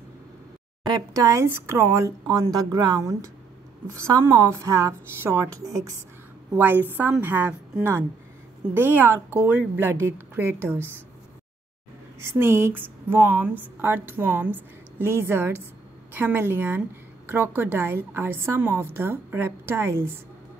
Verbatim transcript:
Reptiles crawl on the ground. Some of have short legs, while some have none. They are cold-blooded creatures. Snakes, worms, earthworms, lizards, chameleon, crocodile are some of the reptiles.